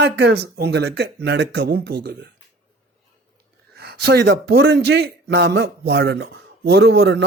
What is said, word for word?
Miracles உங்களுக்கு நடக்கவும் போகுது. ஸோ இதை புரிஞ்சு நாம் வாழணும். ஒரு ஒரு